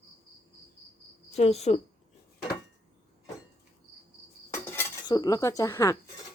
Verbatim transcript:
จนสุดสุดแล้วก็จะหัก